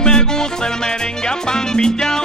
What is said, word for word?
Me gusta el merengue apambillao.